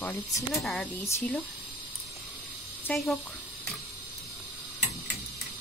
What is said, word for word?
Colleague ছিল, তারা দিয়েছিল। যাই হোক,